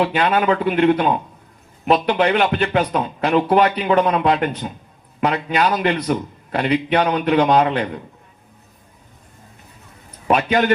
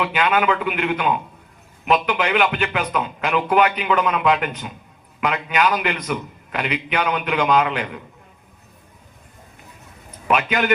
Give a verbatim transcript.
జ్ఞానాన్ని పట్టుకుని తిరుగుతున్నాం, మొత్తం బైబిల్ అప్పచెప్పేస్తాం, కానీ ఒక్క వాక్యం కూడా మనం పాటించాం. మనకు జ్ఞానం తెలుసు కానీ విజ్ఞానవంతులుగా మారలేదు. వాక్యాలు